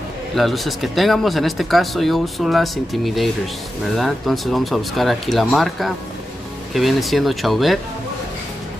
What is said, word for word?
las luces que tengamos. En este caso yo uso las Intimidators, ¿verdad? Entonces vamos a buscar aquí la marca que viene siendo Chauvet.